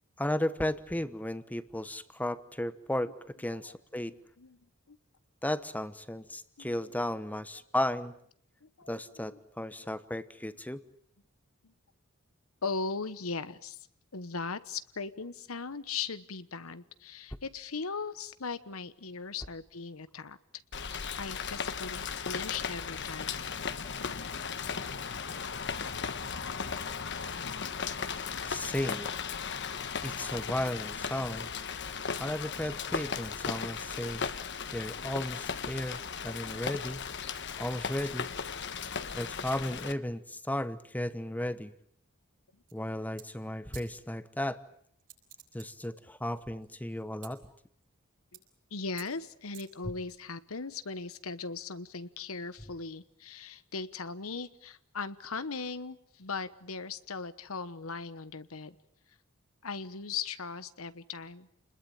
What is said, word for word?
Another pet peeve when people scrap their fork against a plate. That sound sends chill down my spine. Does that noise affect you too? Oh, yes. That scraping sound should be banned. It feels like my ears are being attacked. I physically flinch every time. Same. It's a violent sound. Another pet peeve when someone say they're almost there, I mean ready, almost ready, like haven't even started getting ready. Why lie to my face like that? Does that happen to you a lot? Yes, and it always happens when I schedule something carefully. They tell me, I'm coming, but they're still at home lying on their bed. I lose trust every time.